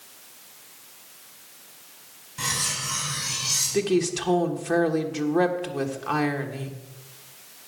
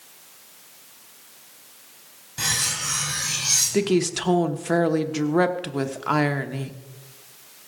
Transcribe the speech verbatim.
Sticky's tone fairly dripped with irony.